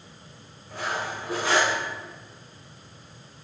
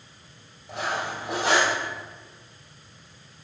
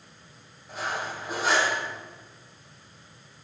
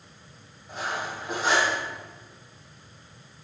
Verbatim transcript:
(no speech)